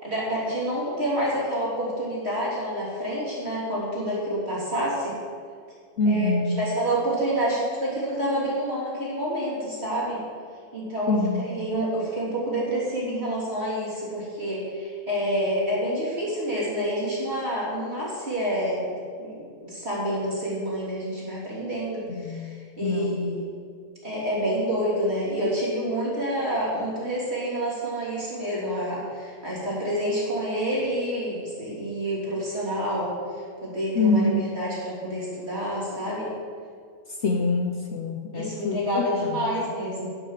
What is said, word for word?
Da da de não ter mais aquela oportunidade lá na frente, né, quando tudo aquilo passasse, eh, Uhum. tivesse mais a oportunidade de tudo aquilo que estava abrindo mão naquele momento, sabe. Então eu Sim. fiquei um eu fiquei um pouco depressiva em relação a isso, porque, eh, é bem difícil mesmo, né, e a gente não a não nasce, eh, sabendo ser mãe, né, a gente vai aprendendo. Não. E é é bem doido, né. E eu tive muita muito receio em relação a isso mesmo, a a estar presente com ele e se e o profissional, poder ter uma Uhum. liberdade para poder estudar, sabe. Sim, sim, é Isso me tudo pegava importante. demais mesmo.